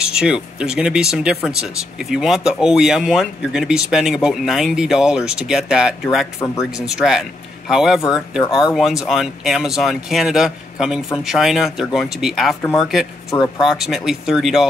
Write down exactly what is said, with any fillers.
Too. There's going to be some differences. If you want the O E M one, you're going to be spending about ninety dollars to get that direct from Briggs and Stratton. However, there are ones on Amazon Canada coming from China. They're going to be aftermarket for approximately thirty dollars.